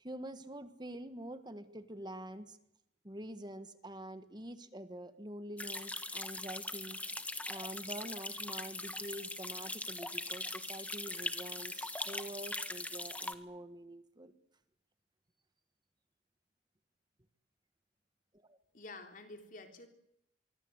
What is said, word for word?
Humans would feel more connected to lands, regions, and each other. Loneliness, anxiety, and burnout might decrease dramatically because society would run slower, simpler, and more meaningful. Yeah, and if we achieve